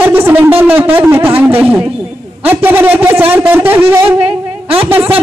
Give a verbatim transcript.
और सिलेंडर लेकर मिटाएंगे हैं। अत्याचार करते हुए आप सब